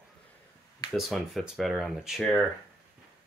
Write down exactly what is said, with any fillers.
This one fits better on the chair.